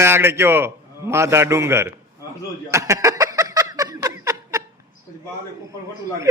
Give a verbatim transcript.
આગળ કયો માધા ડુંગર